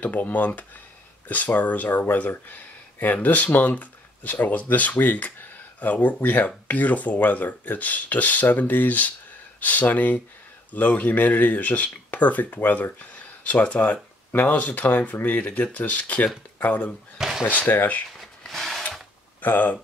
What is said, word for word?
month as far as our weather. And this month, well, this week, uh, we're, we have beautiful weather. It's just seventies, sunny, low humidity. It's just perfect weather. So I thought, now is the time for me to get this kit out of my stash. Uh,